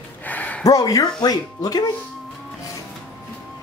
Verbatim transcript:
Bro, you're- wait, look at me.